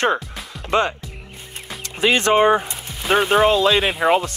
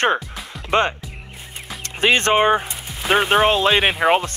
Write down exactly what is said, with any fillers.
sure. But these are, they're, they're all laid in here. All the